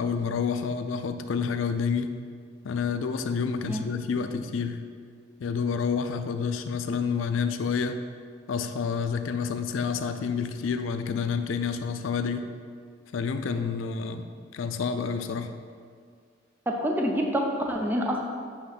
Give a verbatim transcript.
اول ما اروح اقعد بقى احط كل حاجه قدامي. انا يا دوب اصلا اليوم ما كانش بقى فيه وقت كتير. يا دوب اروح اخد دش مثلا وانام شويه، اصحى اذاكر مثلا ساعه ساعتين بالكتير وبعد كده انام تاني عشان اصحى بدري. فاليوم كان كان صعب قوي بصراحه. طب كنت بتجيب طاقة منين أصلا؟